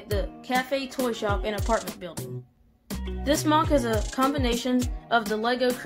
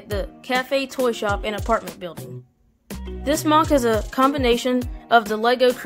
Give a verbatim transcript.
the cafe, toy shop, and apartment building. This MOC is a combination of the LEGO